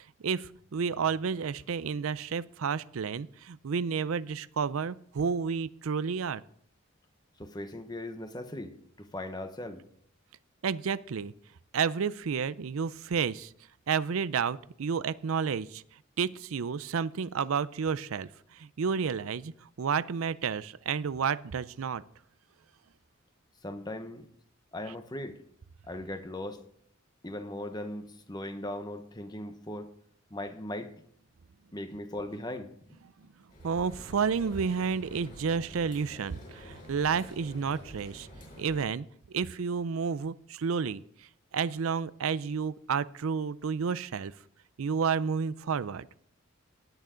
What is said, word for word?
If we always stay in the safe fast lane, we never discover who we truly are. So facing fear is necessary to find ourselves. Exactly. Every fear you face, every doubt you acknowledge, teaches you something about yourself. You realize what matters and what does not. Sometimes I am afraid I will get lost even more than slowing down or thinking for might might make me fall behind. Oh, falling behind is just an illusion. Life is not race. Even if you move slowly, as long as you are true to yourself, you are moving forward.